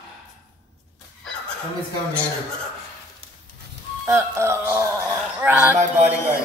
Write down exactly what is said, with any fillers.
Someone's coming behind you. Uh oh, Rocky. This is my bodyguard.